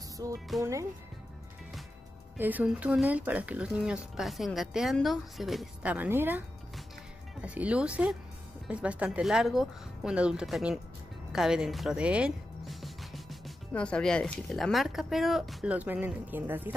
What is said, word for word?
su túnel. Es un túnel para que los niños pasen gateando. Se ve de esta manera. Así luce. Es bastante largo. Un adulto también cabe dentro de él. No sabría decirle la marca, pero los venden en tiendas.